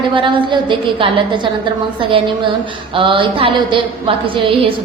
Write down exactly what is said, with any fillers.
बारा वाजले होते केक आला. त्याच्यानंतर मग सगळ्यांनी मिळून इथं आले होते बाकीचे हे